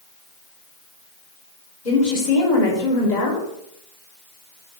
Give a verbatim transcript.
Didn't you see him when I threw him down?